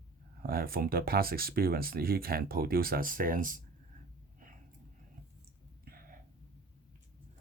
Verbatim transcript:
uh, from the past experience, he can produce a sense.